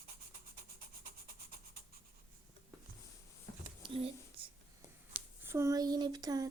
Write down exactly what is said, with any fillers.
Evet. Sonra yine bir tane